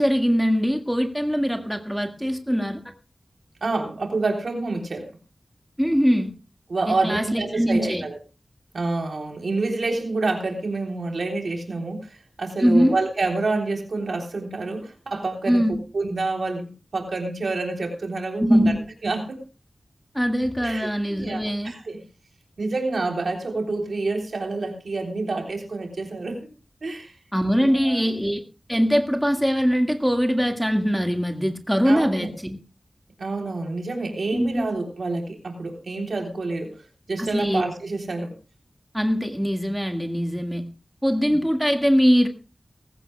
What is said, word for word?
జరిగిందండి? కోవిడ్ టైమ్‌లో మీరప్పుడు అక్కడ వర్క్ చేస్తున్నారా? ఆ! అప్పుడు వర్క్ ఫ్రమ్ హోమ్ ఇచ్చారు. హుహు. వ ఓకే. ఆన్‌లైన్ క్లాస్‌లు ఇక్కడి క్లాసెస్ నుంచే. అయ్యాయి కదా! ఆ! అవును. ఇన్విజిలేషన్ కూడా ఆఖరికి మేము ఆన్‌లైనే చేసినాము. అసలు హుహు. వాళ్ళు కెమెరా ఆన్ చేసుకొని రాస్తుంటారు. ఆ పక్కన హ్మ్. బుక్ ఉందా? వాళ్ళు పక్క నుంచి ఎవరైనా చెప్తున్నారా కూడా మాకు హుహు. అర్థం కాదు. అదే కదా! యాహ్! నిజమే. నిజంగా ఆ బ్యాచ్ ఒక టూ త్రీ ఇయర్స్ చాలా లక్కీ అన్నీ దాటేసుకొని వచ్చేసారు. అవునండి. ఏ యాహ్! ఏ టెన్త్ ఎప్పుడు పాస్ అయ్యేవాళ్ళంటే కోవిడ్ బ్యాచ్ అంటున్నారు ఈ మధ్య. కరోనా అవును. బ్యాచ్. అవునవును. నిజమే. ఏమి హ్మ్. రాదు వాళ్ళకి అప్పుడు. ఏం చదువుకోలేరు. జస్ట్ అలా అసలే పాస్ చేసేసారు. అంతే. నిజమే అండి. నిజమే. పొద్దున పూట అయితే మీరు